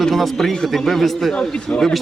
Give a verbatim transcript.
До нас приїхати, вивезти, вибачте,